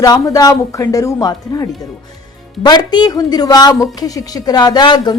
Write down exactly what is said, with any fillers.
ಗ್ರಾಮದ ಮುಖಂಡರು ಮಾತನಾಡಿದರು. ಬಡ್ತಿ ಹೊಂದಿರುವ ಮುಖ್ಯ ಶಿಕ್ಷಕರಾದ